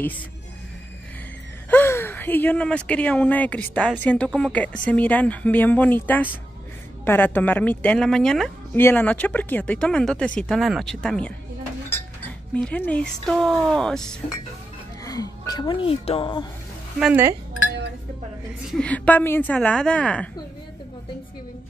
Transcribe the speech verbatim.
Y yo nomás quería una de cristal. Siento como que se miran bien bonitas para tomar mi té en la mañana y en la noche, porque ya estoy tomando tecito en la noche también. Miren estos. Qué bonito. ¿Mandé? Voy a llevar este para Thanksgiving. Para mi ensalada. Olvídate, para Thanksgiving.